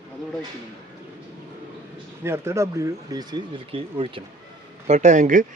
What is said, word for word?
അതുകൂടെ വയ്ക്കുന്നുണ്ട്. ഇനി അടുത്ത ഡബ്ല്യു ഡി സി ഇതിലേക്ക് ഒഴിക്കണം. ഇപ്പോൾ ടാങ്ക്